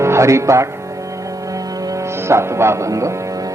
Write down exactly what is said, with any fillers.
हरिपाठ सातवा अभंग.